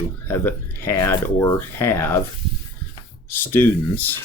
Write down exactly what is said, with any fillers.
have had or have students